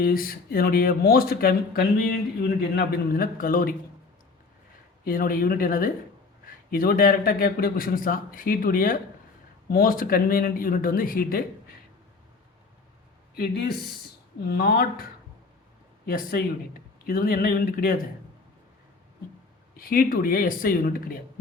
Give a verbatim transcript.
Is இதனுடைய most கன் convenient unit என்ன அப்படின்னு பார்த்தீங்கன்னா கலோரி. இதனுடைய யூனிட் என்னது? இதோட டைரெக்டாக கேட்கக்கூடிய கொஷின்ஸ் தான். ஹீட்டுடைய மோஸ்ட் கன்வீனியன்ட் யூனிட் வந்து heat. It is not SI unit. இது வந்து என்ன யூனிட் கிடையாது, ஹீட்டுடைய எஸ்ஐ யூனிட் கிடையாது.